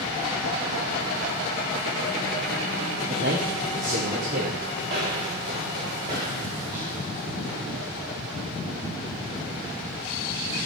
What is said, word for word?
Okay, signal is here.